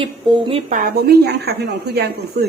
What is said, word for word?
มีปูมีปลาบ่มีหยังค่ะพี่น้องทุกอย่างต้องซื้อ